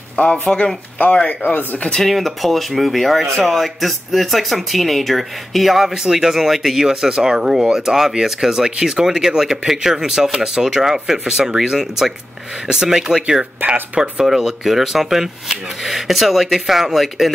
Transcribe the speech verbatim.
Uh, fucking, alright, I was continuing the Polish movie. Alright, oh, so, yeah. like, this, it's like some teenager. He obviously doesn't like the U S S R rule. It's obvious, because, like, he's going to get, like, a picture of himself in a soldier outfit for some reason. It's, like, it's to make, like, your passport photo look good or something. Yeah. And so, like, they found, like, in